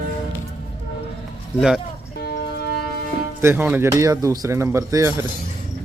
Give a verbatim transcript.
ਲੈ ਤੇ ਹੁਣ ਜਿਹੜੀ ਆ ਦੂਸਰੇ ਨੰਬਰ ਤੇ ਆ ਫਿਰ